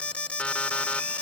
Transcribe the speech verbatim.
(no speech)